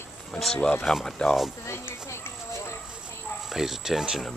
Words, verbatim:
I just love how my dog pays attention to me.